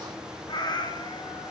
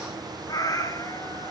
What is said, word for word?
(no speech)